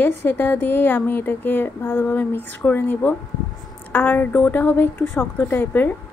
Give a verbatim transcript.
সেটা দিয়েই আমি এটাকে ভালোভাবে মিক্স করে নিব। আর ডোটা হবে একটু শক্ত টাইপের,